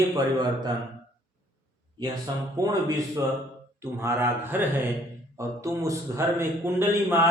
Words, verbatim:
परिवर्तन, यह संपूर्ण विश्व तुम्हारा घर है और तुम उस घर में कुंडली मार